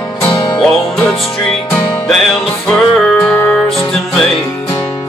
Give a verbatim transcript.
Walnut Street down the First and Main.